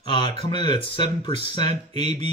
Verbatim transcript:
uh, coming in at seven percent A B